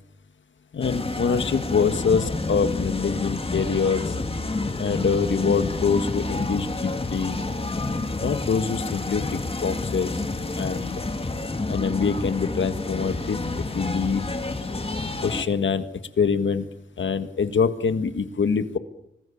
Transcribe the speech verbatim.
And ownership versus uh, maintaining careers and uh, reward those who engage deeply, not those who simply tick boxes. And an M B A can be transformative if you lead, question, and experiment, and a job can be equally powerful